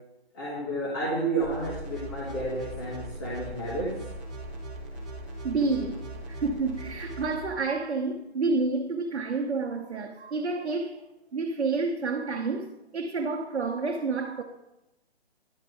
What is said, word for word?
And uh, I will be honest with my parents and spending habits. B. Also, I think we need to be kind to ourselves. Even if we fail sometimes, it's about progress, not